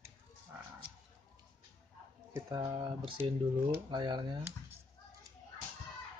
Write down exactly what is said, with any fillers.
Nah, kita bersihin dulu layarnya.